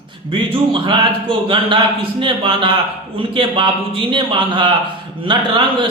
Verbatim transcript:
बिरजू महाराज को गंडा किसने बांधा? उनके बाबूजी ने बांधा। नटरंग